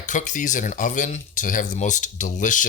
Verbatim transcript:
Cook these in an oven to have the most delicious